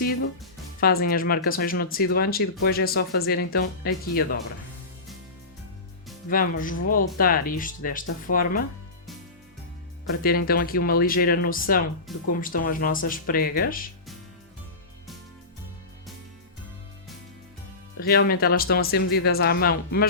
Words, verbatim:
tecido, fazem as marcações no tecido antes e depois é só fazer então aqui a dobra. Vamos voltar isto desta forma, para ter então aqui uma ligeira noção de como estão as nossas pregas. Realmente elas estão a ser medidas à mão, mas